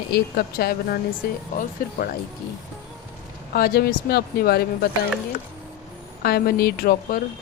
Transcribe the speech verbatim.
एक कप चाय बनाने से और फिर पढ़ाई की। आज हम इसमें अपने बारे में बताएंगे। I am a need dropper,